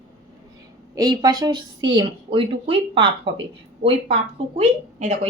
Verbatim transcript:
এই পাশেও সেম ওইটুকুই পাপ হবে, ওই পাপটুকুই এই দেখো